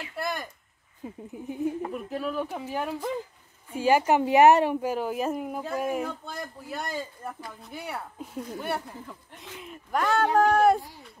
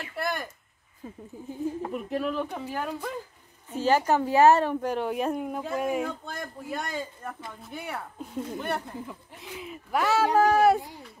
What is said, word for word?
¿Por qué no lo cambiaron, pues? Sí, ya cambiaron, pero Yasmin no Yasmin puede. no puede, pues ya la familia. ¡Vamos!